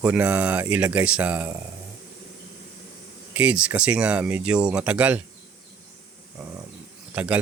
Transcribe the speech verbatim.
ko na ilagay sa cage kasi nga medyo matagal uh, matagal